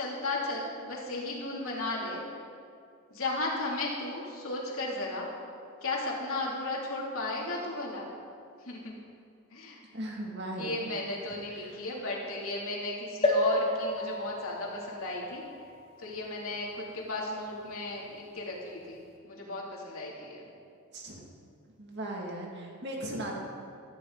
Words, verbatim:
चलता चल बस यही दूर बना ले, जहां थमे तू सोच कर जरा, क्या सपना अधूरा छोड़ पाएगा तू भला। वाह ये यार। मैंने तो नहीं लिखी है, बट ये मैंने किसी और की मुझे बहुत ज्यादा पसंद आई थी, तो ये मैंने खुद के पास नोट में लिख के रख ली थी, मुझे बहुत पसंद आई थी ये। वाह यार, मैं एक सुना